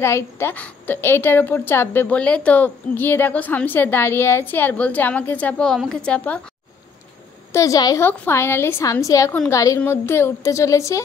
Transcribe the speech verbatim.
রাইটটা তো এইটার উপর চাপবে বলে। তো গিয়ে দেখো শামশের দাঁড়িয়ে আছে আর বলছে আমাকে চাপাও আমাকে চাপাও। তো যাই হোক ফাইনালি শামসি এখন গাড়ির মধ্যে উঠতে চলেছে।